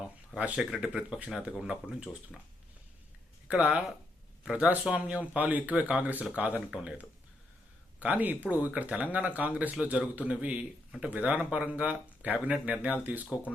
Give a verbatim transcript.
రాజశేఖర రెడ్డి ప్రతిపక్ష నేతగా ఉన్నప్పటి నుంచి చూస్తున్నాం. ఇక్కడ ప్రజాస్వామ్యం పాలు ఎక్కువే కాంగ్రెస్లో, కాదనటం లేదు. కానీ ఇప్పుడు ఇక్కడ తెలంగాణ కాంగ్రెస్లో జరుగుతున్నవి అంటే విధానపరంగా కేబినెట్ నిర్ణయాలు తీసుకోకుండా